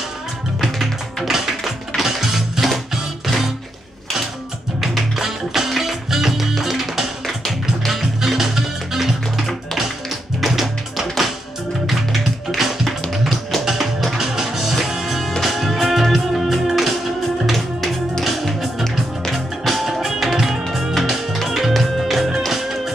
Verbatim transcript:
(no speech)